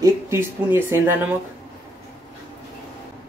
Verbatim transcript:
एक टीस्पून ये सेंधा नमक,